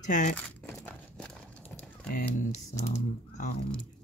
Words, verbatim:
tack and some um